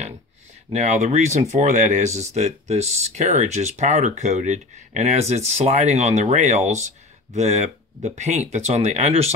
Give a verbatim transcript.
Now, the reason for that is, is that this carriage is powder coated, and as it's sliding on the rails, the, the paint that's on the underside